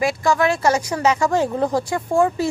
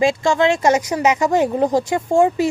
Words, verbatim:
Bed কভারের collection দেখাবো। এগুলো হচ্ছে ফোর পিস